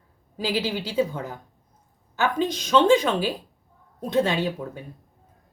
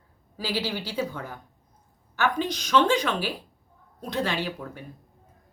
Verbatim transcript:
নেগেটিভিটিতে ভরা, আপনি সঙ্গে সঙ্গে উঠে দাঁড়িয়ে পড়বেন।